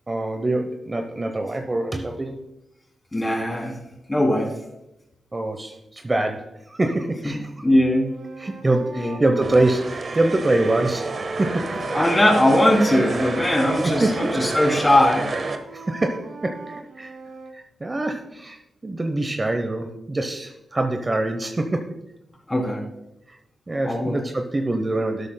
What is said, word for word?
Uh, do you not not a wife or something? Nah, no wife. Oh, it's, it's bad. Yeah. You have, you have to try. You have to try once. I'm not. I want to, but man, I'm just I'm just so shy. Ah, don't be shy, though. Just have the courage. Okay. Yes, I'll, that's what people do nowadays.